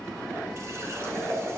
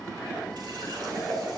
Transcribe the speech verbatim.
(no speech)